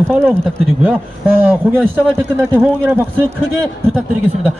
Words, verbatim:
팔로우 부탁드리고요. 어, 공연 시작할 때 끝날 때 호응이랑 박수 크게 부탁드리겠습니다.